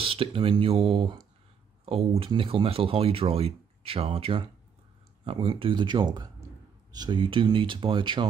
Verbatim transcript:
stick them in your old nickel metal hydride charger, that won't do the job. So you do need to buy a charger.